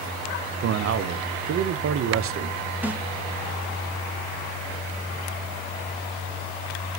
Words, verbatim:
For an hour. The little party rested.